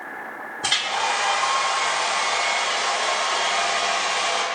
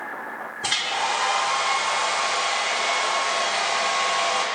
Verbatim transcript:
(no speech)